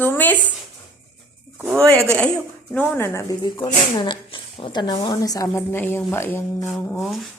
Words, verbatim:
Tumis. Kuy, agay ayo. No na na, bibi ko. No na na. O, tanawa o, nasamad na iyang ba iyang naong, o.